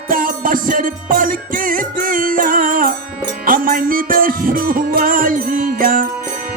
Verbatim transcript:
বাসের পালকি দিয়া আমায় নিবে শুয়াইয়া